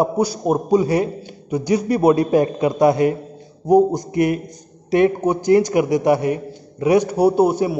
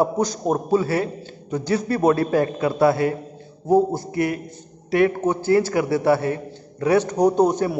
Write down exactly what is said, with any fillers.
Push और पुल है जो जिस भी बॉडी पे एक्ट करता है वो उसके स्टेट को चेंज कर देता है। रेस्ट हो तो उसे